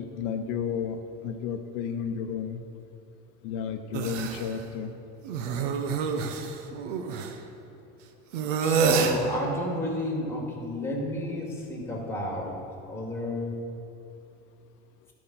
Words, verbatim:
Like you, like you are playing on your own. Yeah, like your own character. So I don't really. Okay, let me think about other